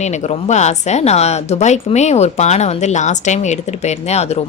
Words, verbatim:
எனக்கு ரொம்ப ஆசை. நான் துபாய்க்குமே ஒரு பானை வந்து லாஸ்ட் டைம் எடுத்துகிட்டு போயிருந்தேன். அது ரொம்ப